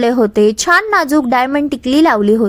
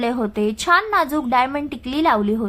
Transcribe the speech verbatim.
होते, छान नाजूक डायमंड टिकली लावली होती.